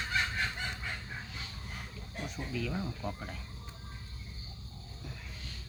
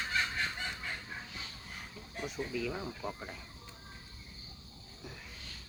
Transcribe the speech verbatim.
ก็สุกดีมากกรอบก็ได้